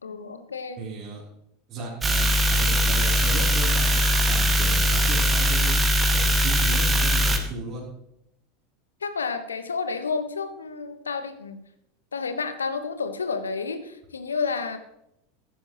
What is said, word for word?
Ừ, ok. Thì ờ, dạ ờ, cái này nó rất đơn giản, bạn để cá biệt hai bên để chi phí để cho mình khử trùng luôn. Chắc là cái chỗ đấy hôm trước ừm, tao định tao thấy bạn tao nó cũng tổ chức ở đấy, hình như là